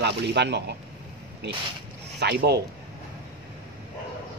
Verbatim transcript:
ลาบุรีบ้านหมอนี่ไซโบ